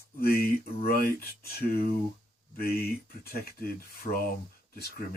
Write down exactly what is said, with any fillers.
the right to be protected from discrimination.